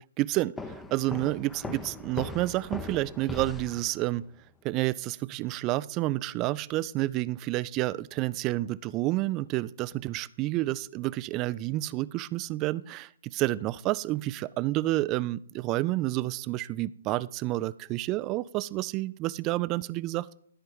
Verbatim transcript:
Gibt's denn also, ne, gibt's gibt's noch mehr Sachen vielleicht, ne? Grade dieses, ähm wir hatten ja jetzt das wirklich im Schlafzimmer mit Schlafstress, ne, wegen vielleicht, ja, tendenziellen Bedrohungen und der das mit dem Spiegel, dass wirklich Energien zurückgeschmissen werden. Gibt's da denn noch was irgendwie für andere, ähm, Räume, ne, so was zum Beispiel wie Badezimmer oder Küche auch, was was die was die Dame dann zu dir gesagt